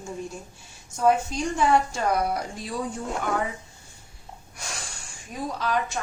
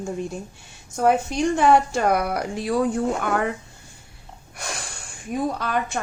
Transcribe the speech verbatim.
the reading. So I feel that uh, Leo, you are you are trying